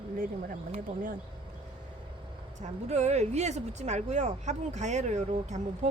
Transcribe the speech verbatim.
레이딩을 한번 해보면, 자, 물을 위에서 붓지 말고요, 화분 가해로 이렇게 한번